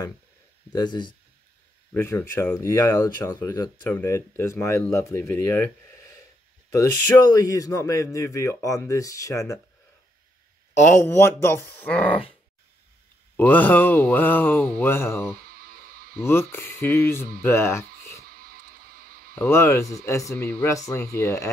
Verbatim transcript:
There's his original channel. You got other channels, but it got terminated. There's my lovely video. But surely he's not made a new video on this channel. Oh, what the f- Well, well, well. Look who's back. Hello, this is S M E Wrestling here.